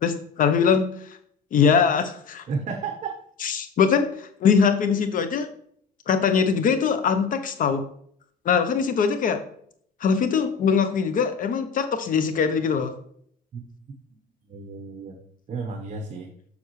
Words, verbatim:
Terus Tarmi bilang, iya. Bahkan di Harvey di situ aja katanya itu juga itu antek tahu. Nah kan di situ aja kayak Harvey tuh mengakui juga emang cakep si Jessica itu gitu loh. Iya iya iya. Itu memang iya sih.